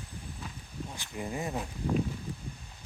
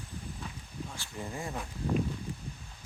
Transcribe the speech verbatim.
Masz pieniądze.